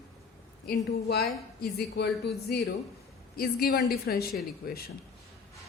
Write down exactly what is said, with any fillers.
into y is equal to zero is given differential equation.